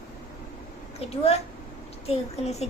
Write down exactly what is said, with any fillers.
Kedua, kita kena sedia